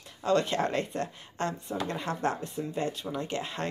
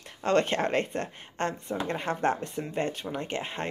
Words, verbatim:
I'll work it out later. Um, so I'm going to have that with some veg when I get home.